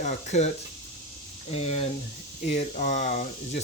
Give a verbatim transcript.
uh, cut, and it uh, just